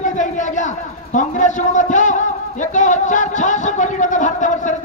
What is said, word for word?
कांग्रेस को एक हजार छह सौ कोटी टका भारत वर्ष